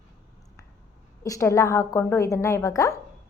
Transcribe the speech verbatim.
ಇಷ್ಟೆಲ್ಲ ಹಾಕ್ಕೊಂಡು ಇದನ್ನು ಇವಾಗ